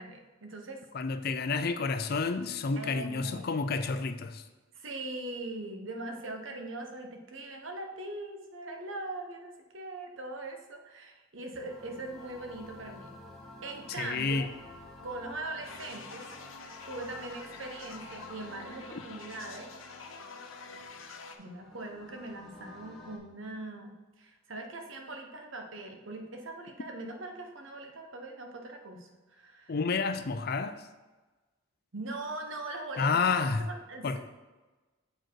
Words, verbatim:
Vale, entonces, Cuando te ganas el corazón, son cariñosos como eh, cachorritos. sí, demasiado cariñosos y te escriben, hola teacher, I love you, no sé qué, todo eso. Y eso, eso es muy bonito para mí. En cambio, Sí, con los adolescentes, tuve también experiencia y en varias oportunidades. Yo me acuerdo que me lanzaron una. ¿Sabes qué hacían bolitas de papel? Boli- esas bolitas, menos mal que fue una bolita de papel y no fue otra cosa. húmedas, mojadas. No, no, las bolitas, Ah, por, sí,